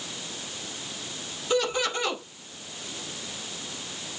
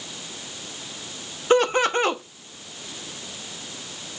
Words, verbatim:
(no speech)